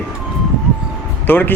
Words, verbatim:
তোর কি